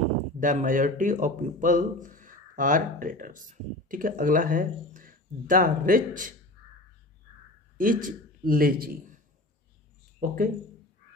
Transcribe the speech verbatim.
The majority of people are traders. ठीक है, अगला है the rich is lazy. Okay,